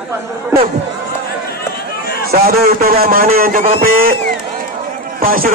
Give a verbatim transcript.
साधू विठोबा माने यांच्यातर्फे पाचशे